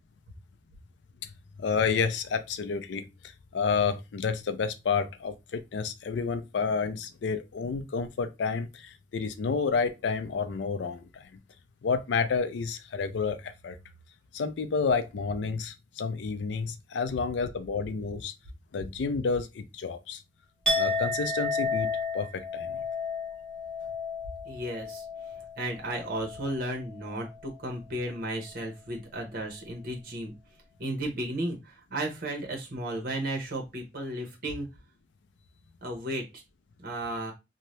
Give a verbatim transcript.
Uh, yes, absolutely. Uh, that's the best part of fitness. Everyone finds their own comfort time. There is no right time or no wrong time. What matter is regular effort. Some people like mornings, some evenings. As long as the body moves, the gym does its jobs. Uh, consistency beat perfect timing. Yes, and I also learned not to compare myself with others in the gym. In the beginning, I felt small when I saw people lifting a weight. Uh,